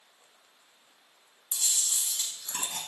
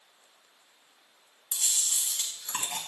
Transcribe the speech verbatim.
(no speech)